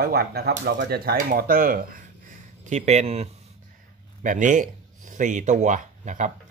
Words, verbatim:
ร้อยวัตต์นะครับเราก็จะใช้มอเตอร์ที่เป็นแบบนี้สี่ตัวนะครับ